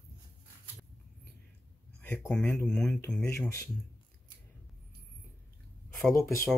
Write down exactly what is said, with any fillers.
Recomendo muito mesmo assim. Falou, pessoal.